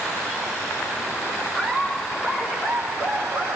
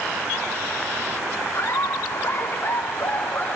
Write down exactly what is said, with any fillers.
(no speech)